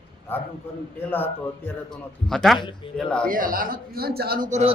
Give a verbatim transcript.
ચાલુ કર્યું પેલા તો અત્યારે તો નથી હતા પેલા ચાલુ કર્યું